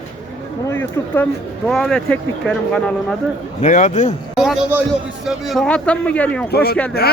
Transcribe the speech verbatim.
Bunu YouTube'dan Doğa ve Teknik benim kanalın adı. Ne adı? Sokak, yok istemiyorum. Sokaktan mı geliyorsun? Hoş geldin.